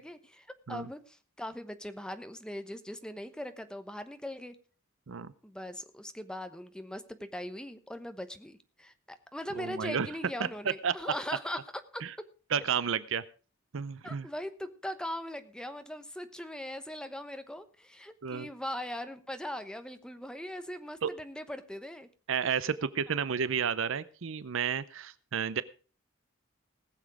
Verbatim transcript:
गए। हाँ। अब काफी बच्चे बाहर ने उसने जिस जिसने नहीं कर रखा था वो बाहर निकल गए। हाँ। बस उसके बाद उनकी मस्त पिटाई हुई और मैं बच गई। अ, मतलब ओ मेरा माय चेक ही नहीं किया उन्होंने। गॉड का काम लग गया। भाई तुक्का काम लग गया, मतलब सच में ऐसे लगा मेरे को कि हाँ, वाह यार मजा आ गया बिल्कुल। भाई ऐसे तो मस्त डंडे पड़ते थे। ऐ- ऐसे तुक्के से ना मुझे भी याद आ रहा है कि मैं अ, ज-